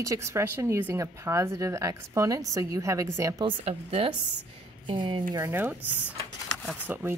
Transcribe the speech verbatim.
each expression using a positive exponent. So you have examples of this in your notes. That's what we